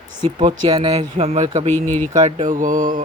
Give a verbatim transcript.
Si Po Chian ay kami ni Ricardo